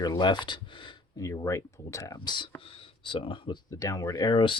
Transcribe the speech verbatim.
your left and your right pull tabs. So with the downward arrows